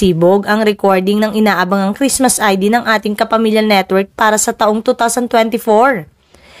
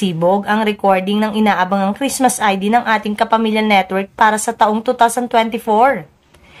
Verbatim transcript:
Tibog ang recording ng inaabangang Christmas I D ng ating Kapamilya Network para sa taong two thousand twenty-four.